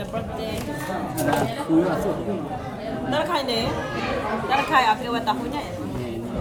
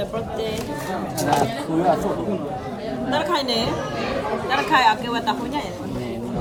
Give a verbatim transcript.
birthday. Tahu tak? Tahu tak? Tahu tak? Tahu tak? Tahu tak? Tahu tak?